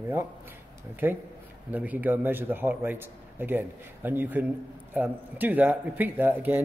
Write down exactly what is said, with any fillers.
There we are. Okay, and then we can go and measure the heart rate again. And you can um, do that, repeat that again.